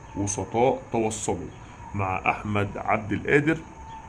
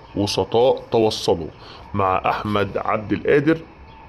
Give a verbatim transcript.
وسطاء توصلوا مع أحمد عبد القادر